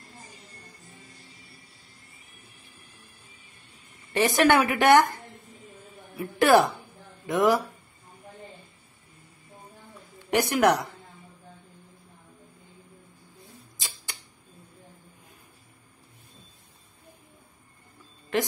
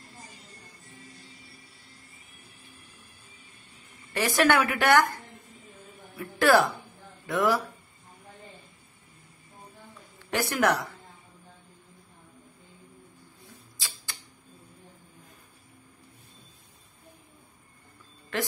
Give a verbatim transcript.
Taste ഉണ്ടോ വിട്ടിട്ട് വിട്ടോ ഡോ ടേസ്റ്റ് ഉണ്ടോ?